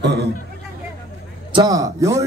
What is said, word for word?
어, 어. 자, 열